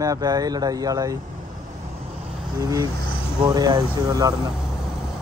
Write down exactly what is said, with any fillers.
मैं पिया लड़ाई वाला जी, ये भी गोरे आए से लड़न।